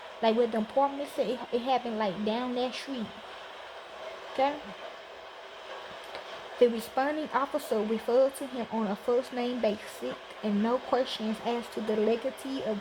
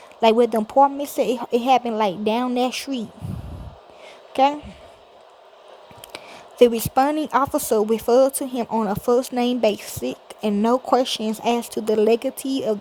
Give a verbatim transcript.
Like with the apartment, said it, it happened like down that street. Okay. The responding officer referred to him on a first name basis and no questions as to the legality of